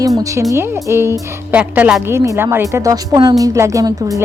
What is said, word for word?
মুছে নিয়ে এই প্যাকটা লাগিয়ে নিলাম। আর এটা দশ পনেরো মিনিট লাগে আমি একটু